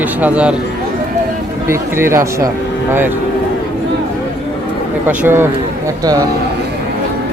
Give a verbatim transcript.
বিশ হাজার বিক্রির আশা ভাইয়ের। এপাশেও একটা